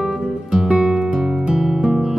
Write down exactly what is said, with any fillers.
(no speech)